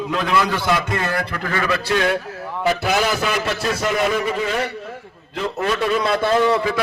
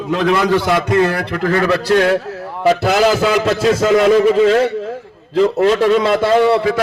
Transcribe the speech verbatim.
नौजवान जो साथी हैं, छोटे छोटे बच्चे हैं, अठारह साल पच्चीस साल वालों को जो है जो वोट अभी माताओं और पिता